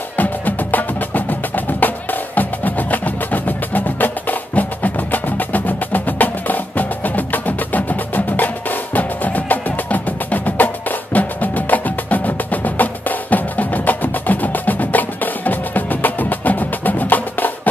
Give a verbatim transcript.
(no speech)